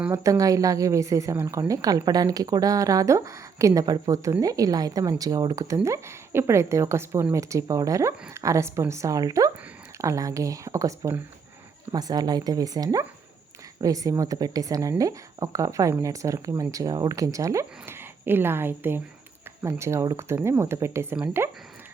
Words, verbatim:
మొత్తంగా ఇలాగే వేసేసామనుకోండి కలపడానికి కూడా రాదు, కింద పడిపోతుంది. ఇలా అయితే మంచిగా ఉడుకుతుంది. ఇప్పుడైతే ఒక స్పూన్ మిర్చి పౌడర్, అర స్పూన్ సాల్ట్, అలాగే ఒక స్పూన్ మసాలా అయితే వేసాను. వేసి మూత పెట్టేశానండి. ఒక ఫైవ్ మినిట్స్ వరకు మంచిగా ఉడికించాలి. ఇలా అయితే మంచిగా ఉడుకుతుంది. మూత పెట్టేసామంటే